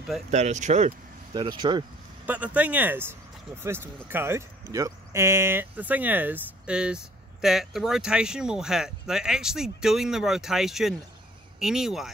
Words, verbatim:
But that is true. That is true. But the thing is, well, first of all, the code. Yep. And the thing is, is that the rotation will hit. They're actually doing the rotation anyway.